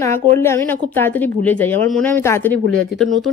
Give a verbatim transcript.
না করলে আমি না খুব তাড়াতাড়ি ভুলে যাই, আমার মনে হয় আমি তাড়াতাড়ি ভুলে যাচ্ছি। তো নতুন